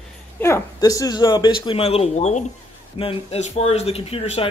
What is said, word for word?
yeah, this is uh, basically my little world. And then as far as the computer side